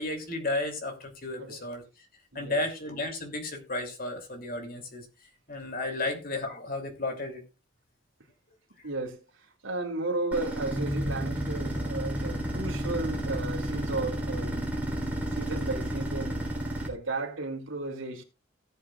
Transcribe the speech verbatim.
he actually dies after a few episodes, and Yes. that's that's a big surprise for for the audiences. And I like the way how, how they plotted it. Yes, and moreover, uh, Jesse Lannister's uh, the usual uh, scenes of uh, scenes by season, the character improvisation,